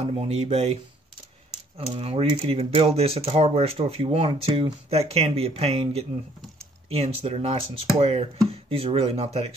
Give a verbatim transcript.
them on eBay. Uh, or you could even build this at the hardware store if you wanted to. That can be a pain, getting ends that are nice and square. These are really not that expensive.